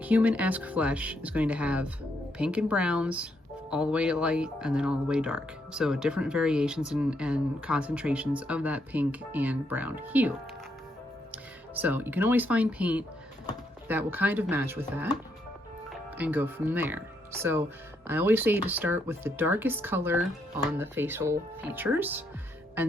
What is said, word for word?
human-esque flesh is going to have pink and browns, all the way light and then all the way dark. So different variations and, and concentrations of that pink and brown hue. So you can always find paint that will kind of match with that and go from there. So I always say to start with the darkest color on the facial features, and